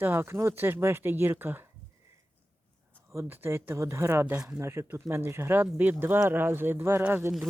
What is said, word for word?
Так, ну це ж, бачите, дірка від цього града. Тут в мене ж град бив два рази, два рази.